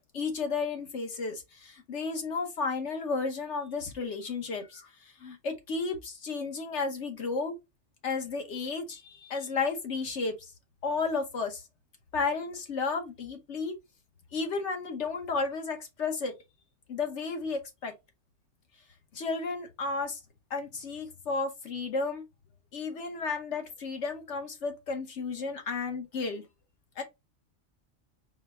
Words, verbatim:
each other in faces. There is no final version of this relationships. It keeps changing as we grow, as they age, as life reshapes all of us. Parents love deeply even when they don't always express it the way we expect. Children ask and seek for freedom even when that freedom comes with confusion and guilt.